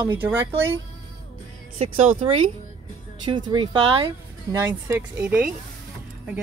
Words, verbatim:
Call me directly, six oh three, two three five, nine six eight eight.